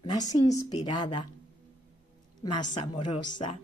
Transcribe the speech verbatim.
más inspirada, más amorosa.